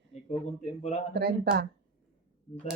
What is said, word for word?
Ikaw kung temporada. treinta.